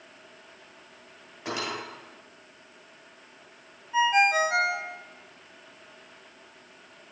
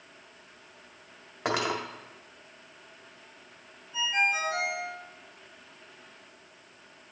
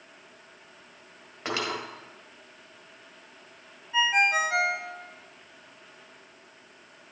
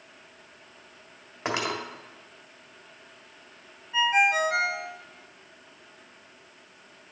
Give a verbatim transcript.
(no speech)